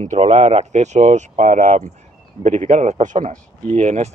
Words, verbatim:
controlar accesos, para verificar a las personas. Y en este